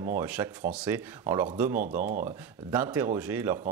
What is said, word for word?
chaque Français en leur demandant d'interroger leur candidat.